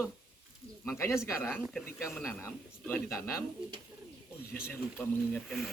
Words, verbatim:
Makanya sekarang ketika menanam, setelah ditanam, oh iya saya lupa mengingatkan